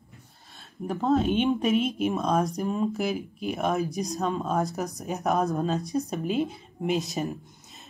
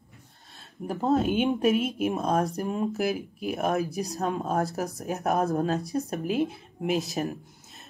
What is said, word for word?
दपान यम तरीक यम आज तम कर कि जिस हम आज का यथ आज वनान सब्लिमेशन